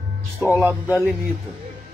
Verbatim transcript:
Estou ao lado da Lenita.